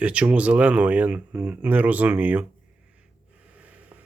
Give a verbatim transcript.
Чому зеленого, я не розумію.